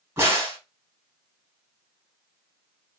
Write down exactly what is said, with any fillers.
(no speech)